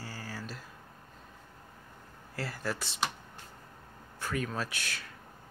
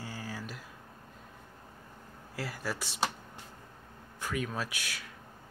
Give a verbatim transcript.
And yeah, that's pretty much